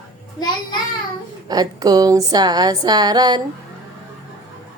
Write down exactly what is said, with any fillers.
At kung sa asaran